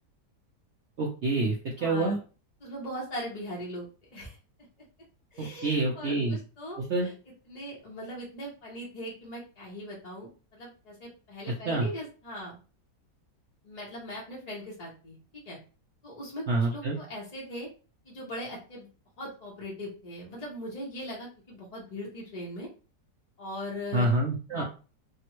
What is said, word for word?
Okay, फिर क्या हुआ? हाँ, उसमें बहुत सारे बिहारी लोग थे। Okay, okay. और कुछ तो तो फिर? इतने मतलब इतने फ़नी थे कि मैं क्या ही बताऊँ। मतलब जैसे पहले-पहले अच्छा। नहीं जैसे हाँ, मतलब मैं अपने फ्रेंड के साथ थी, ठीक है? तो उसमें हाँ, कुछ हाँ, लोग फिर? तो ऐसे थे कि जो बड़े अच्छे बहुत कोऑपरेटिव थे। मतलब मुझे ये लगा क्योंकि बहुत भीड़ थी ट्रेन में और हाँ, हाँ, हाँ, अच्छा।